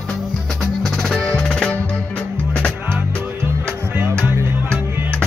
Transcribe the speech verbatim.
(no speech)